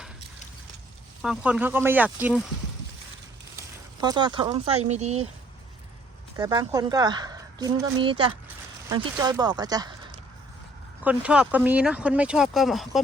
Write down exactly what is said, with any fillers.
บางคนเขาก็ไม่อยากกินเพราะว่าท้องไส้ไม่ดีแต่บางคนก็กินก็มีจ้ะอย่างที่จอยบอกอะจ้ะคนชอบก็มีเนาะคนไม่ชอบก็ก็